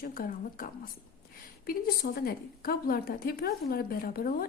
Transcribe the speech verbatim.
üçün qaranlıq qalmasın. Birinci sualda nə deyir? Qablarda temperaturları bərabər olan